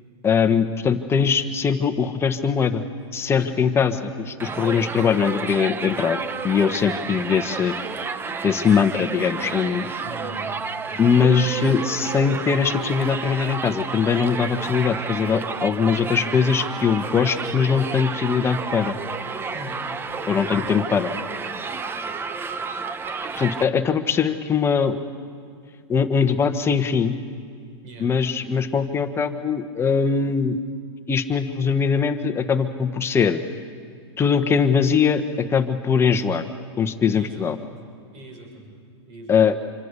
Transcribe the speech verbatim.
Ahm, portanto, tens sempre o reverso da moeda. Certo que em casa os, os problemas de trabalho não deveriam entrar, e eu sempre tive esse, esse mantra, digamos, em mim, mas eh, sem ter esta possibilidade de trabalhar em casa. Também não me dava a possibilidade de fazer al- algumas outras coisas que eu gosto, mas não tenho possibilidade para, ou não tenho tempo para. Portanto, a- acaba por ser aqui uma, um, um debate sem fim, Yeah. mas, mas ao fim e ao cabo, hum, isto muito resumidamente acaba por, por ser tudo o que é em demasia acaba por enjoar, como se diz em Portugal. Exatamente. Ah, Exatamente.